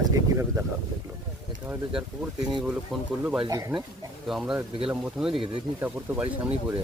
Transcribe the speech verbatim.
আজকে কীভাবে দেখা দেখলো? দেখা হলো যার পুকুর তিনি বলে ফোন করলো বাড়ির এখানে, তো আমরা গেলাম প্রথমে দিকে দেখি, তারপর তো বাড়ির সামনেই পড়ে